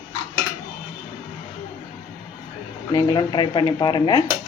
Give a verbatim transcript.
நீங்களும் ட்ரை பண்ணி பாருங்கள்.